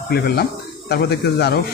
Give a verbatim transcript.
খুলে ফেললাম। তারপর দেখতে যে আরও